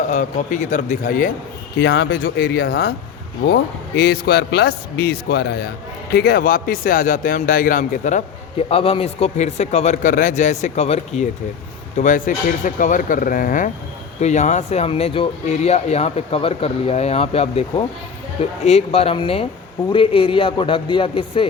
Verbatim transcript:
Copy की तरफ दिखाइए कि यहाँ पे जो एरिया था वो ए स्क्वायर प्लस बी स्क्वायर आया। ठीक है, वापस से आ जाते हैं हम डायग्राम की तरफ कि अब हम इसको फिर से कवर कर रहे हैं जैसे कवर किए थे, तो वैसे फिर से कवर कर रहे हैं। तो यहाँ से हमने जो एरिया यहाँ पे कवर कर लिया है, यहाँ पे आप देखो तो एक बार हमने पूरे एरिया को ढक दिया किससे,